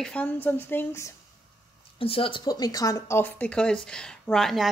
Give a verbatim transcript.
refunds and things. And so it's put me kind of off because right now